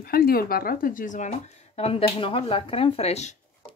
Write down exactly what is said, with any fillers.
بحال ديال برا وتجي زوينه. غندهنوها بلا كريم فريش.